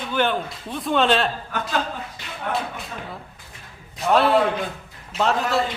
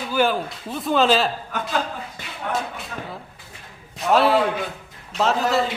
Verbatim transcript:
그냥 우승하네. 아, 아니 마주대